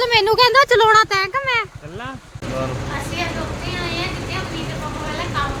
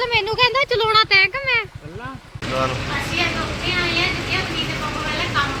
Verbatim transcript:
ਤਾਂ ਮੈਨੂੰ ਕਹਿੰਦਾ ਚਲਾਉਣਾ ਤੈਂ ਕਿ ਮੈਂ ਚੱਲਾਂ ਅਸੀਂ ਇਹ ਸੋਚਦੇ ਆਏ ਆ ਕਿ ਆਪਣੀ ਤੇ ਪਾਪਾ ਵਾਲਾ ਕੰਮ